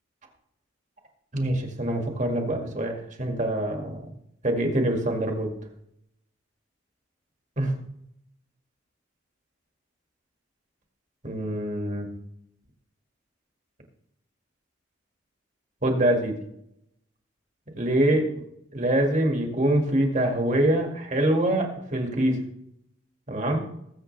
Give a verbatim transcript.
ماشي، استنى افكر لك بقى في سؤال عشان انت فاجئتني بالثاندر بولت. أمم، خد ده يا سيدي. ليه لازم يكون في تهوية حلوة في الكيسة؟ تمام.